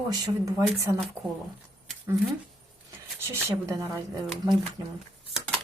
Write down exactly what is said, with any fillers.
того, що відбувається навколо. Угу. Що ще буде наразі в майбутньому?